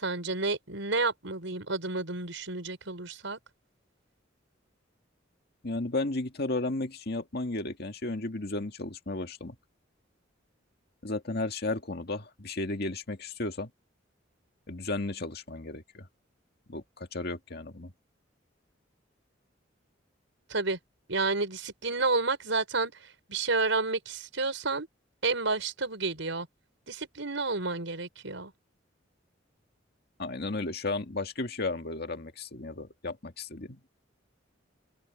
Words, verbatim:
sence? Ne, ne yapmalıyım adım adım düşünecek olursak? Yani bence gitar öğrenmek için yapman gereken şey önce bir düzenli çalışmaya başlamak. Zaten her şey her konuda bir şeyde gelişmek istiyorsan e, düzenli çalışman gerekiyor. Bu kaçarı yok yani bunun. Tabii. Yani disiplinli olmak zaten bir şey öğrenmek istiyorsan en başta bu geliyor. Disiplinli olman gerekiyor. Aynen öyle. Şu an başka bir şey var mı böyle öğrenmek istediğin ya da yapmak istediğin?